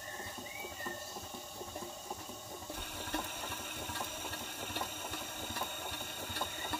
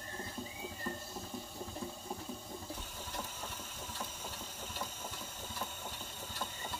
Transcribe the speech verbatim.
(no speech)